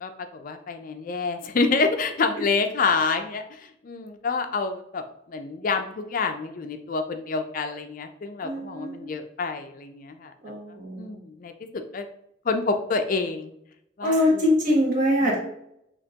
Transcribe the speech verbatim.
ก็ปรากฏว่าไฟแนนซ์แย่ ทำเละขาย อย่างเงี้ย อืม ก็เอาแบบเหมือนยำทุกอย่างมาอยู่ในตัวคนเดียวกัน อะไรเงี้ย ซึ่งเราอืก็มองว่ามันเยอะม ไป อะไรเงี้ยค่ะ แลอ้๋วก็ อืม อ ในที่สุดก็ค้นพบตัวเองวเอ่า อ จริง ๆ ด้วยอะ